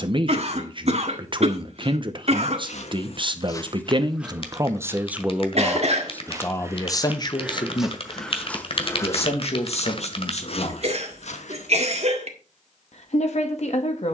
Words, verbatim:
intermediate region between the kindred heights and deeps, those beginnings and promises will arise that are the essential significance, the essential substance of life. I'm afraid that the other girl